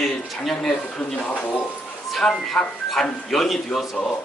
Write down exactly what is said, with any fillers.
장영래 대표님하고 산학관연이 되어서